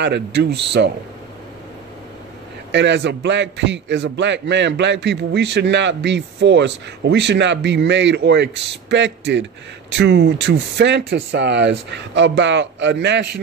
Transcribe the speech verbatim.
to do so. And as a black pe as a black man, black people, we should not be forced, or we should not be made or expected to to fantasize about a national